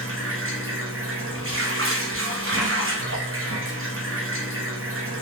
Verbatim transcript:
(no speech)